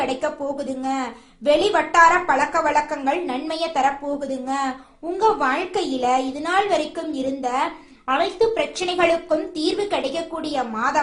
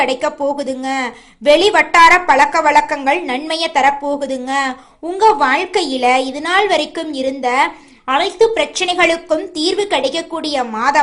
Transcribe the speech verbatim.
கிடைக்க போகுதுங்க. வெளி வட்டார பழக்க வழக்கங்கள் நன்மையை தரப்போகுதுங்க. உங்க வாழ்க்கையில இது நாள் வரைக்கும் இருந்த அனைத்து பிரச்சனைகளுக்கும் தீர்வு கிடைக்கக்கூடிய மாதம்